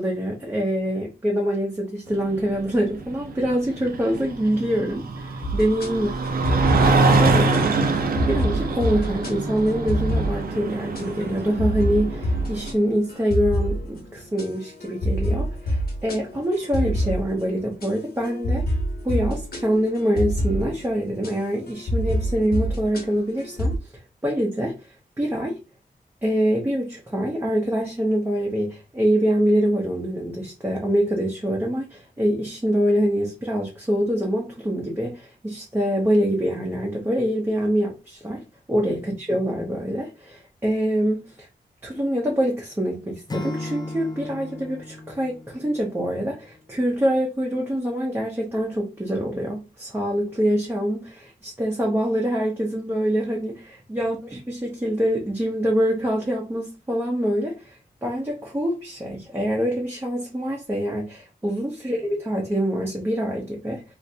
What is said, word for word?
Ee, ya da Malezya'da işte Ankaralıları falan birazcık çok fazla gülüyorum. Deneyim birazcık olmadan insanların gözünde abartıyorlar gibi geliyor. Daha hani işin Instagram kısmıymış gibi geliyor. Ee, ama şöyle bir şey var Bali'de bu arada. Ben de bu yaz planlarım arasında şöyle dedim. Eğer işimin hepsini remote olarak alabilirsem Bali'de bir ay Ee, bir buçuk ay arkadaşlarımla böyle bir Airbnb'leri var onların da işte Amerika'da yaşıyorlar ama e, işin böyle hani birazcık soğuduğu zaman Tulum gibi işte Bali gibi yerlerde böyle Airbnb yapmışlar. Oraya kaçıyorlar böyle. Ee, Tulum ya da Bali kısmına gitmek istedim. Çünkü bir ay ya da bir buçuk ay kalınca bu arada kültüre ayak uydurduğun zaman gerçekten çok güzel oluyor. Sağlıklı yaşam, işte sabahları herkesin böyle hani yanmış bir şekilde gym'de workout yapması falan böyle. Bence cool bir şey. Eğer öyle bir şansım varsa, eğer uzun süreli bir tatilim varsa bir ay gibi